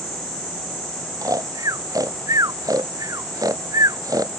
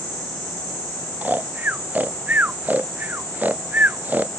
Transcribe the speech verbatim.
(no speech)